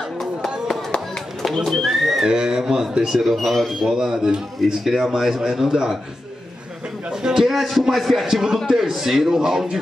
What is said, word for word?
É, mano, terceiro round, bolado. Isso queria mais, mas não dá. Quem acha que o mais criativo do terceiro round